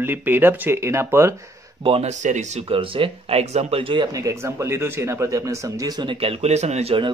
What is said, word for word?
Pad up છે એના પર બોનસ શેર ઇસ્યુ કરશે. આ એક્ઝામ્પલ જોઈએ, આપણે એક એક્ઝામ્પલ લીધું છે, એના પરથી આપણે સમજીશું અને કેલ્ક્યુલેશન અને જર્નલ